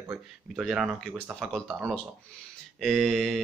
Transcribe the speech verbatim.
poi mi toglieranno anche questa facoltà, non lo so. E